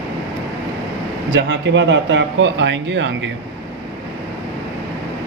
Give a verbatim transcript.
जहाँ के बाद आता है आपको आएंगे आगे।